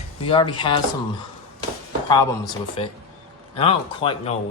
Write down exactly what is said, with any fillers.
We already had some problems with it. And I don't quite know